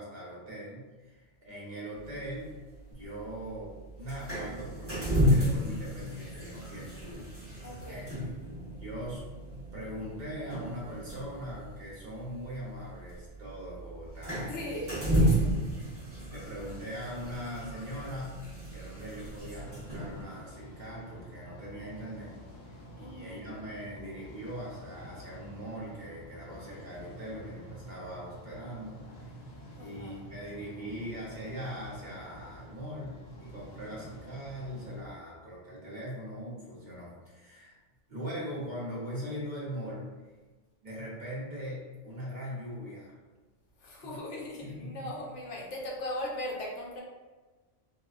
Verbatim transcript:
al hotel. En el hotel, yo, nada, yo pregunté a una persona que son muy amables, todos en Bogotá. Sí. Le pregunté a una señora que donde yo podía buscar una SIM card porque no tenía internet. Y ella me dirigió hasta, hacia un mall que quedaba cerca del hotel que yo estaba hospedando. Y me dirigí hacia allá, hacia el mall, y compré la SIM card, se la coloqué el teléfono, funcionó. Luego, cuando voy saliendo del mall, de repente una gran lluvia. Uy, no, mi madre, te tocó volverte a comprar.